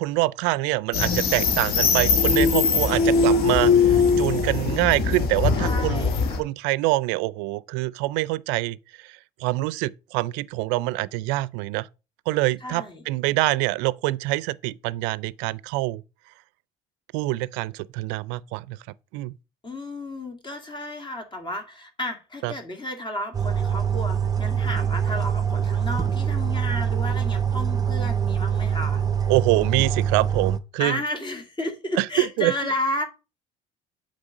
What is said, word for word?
คนรอบข้างเนี่ยมันอาจจะแตกต่างกันไป คนในครอบครัวอาจจะกลับมาจูนกันง่ายขึ้น แต่ว่าถ้าคน คนภายนอกเนี่ย โอ้โฮ คือเขาไม่เข้าใจความรู้สึก ความคิดของเรา มันอาจจะยากหน่อยนะ ก็เลยใชถ้าเ่ ป็นไปได้เนี่ย เราควรใช้สติปัญญาในการเข้า พูดและการสนทนามากกว่านะครับ อืม อืม ก็ใช่ค่ะ แต่ว่า อะ ถ้าครเกัิบ ดไม่เคยทะเลาะกับคนในครอบครัว งั้นถามว่าทะเลาะกับคนข้างนอกที่ทำงาน หรือว่าอะไรเงี้ย พ่องเพื่อน มีบ้างไหมคะ? โอ้โฮ มีสิครับผม คอืา อ เจอแล้ว